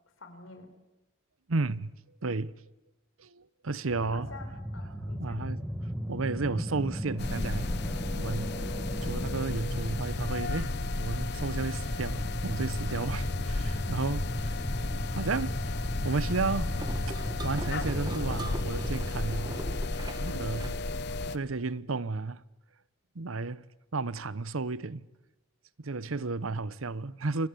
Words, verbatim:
方面。嗯，对，而且哦，好像啊，你啊，讲。它我们也是有受限，讲讲诶，我们除了那个原住民会，它会诶，我们受限会死掉，我们就会死掉，然后好像我们需要完成一些任务啊，我的健康，那个做一些运动啊，来让我们长寿一点，这个确实蛮好笑的，但是